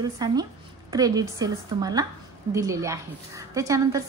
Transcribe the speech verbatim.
Cells आणि credit cells तुम्हाला दिलेले आहेत। त्याच्यानंतर